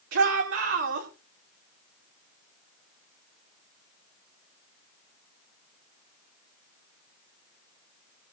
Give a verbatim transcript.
Come on!